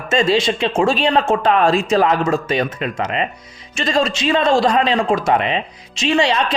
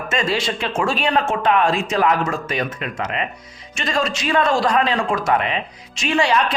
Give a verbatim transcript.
ಮತ್ತೆ ದೇಶಕ್ಕೆ ಕೊಡುಗೆಯನ್ನು ಕೊಟ್ಟ ಆ ರೀತಿಯಲ್ಲಿ ಆಗಿಬಿಡುತ್ತೆ ಅಂತ ಹೇಳ್ತಾರೆ. ಜೊತೆಗೆ ಅವರು ಚೀನಾದ ಉದಾಹರಣೆಯನ್ನು ಕೊಡ್ತಾರೆ. ಚೀನಾ ಯಾಕೆ